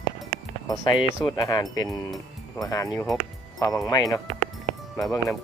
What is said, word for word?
เขาใส่สูตรอาหารเป็นอาหารนิวฮกความหวังไหมเนาะมาเบิ่งนำ